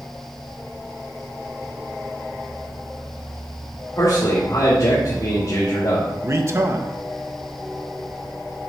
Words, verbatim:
Personally, I object to being gingered up. Retard.